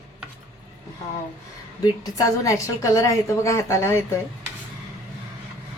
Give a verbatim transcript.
हा बीटचा जो नॅचरल कलर आहे तो बघा हाताला येतोय.